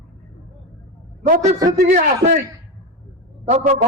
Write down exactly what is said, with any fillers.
লতিফ সিদ্দিকী আছেই, তারপর